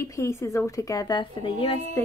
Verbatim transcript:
pieces all together for the U S B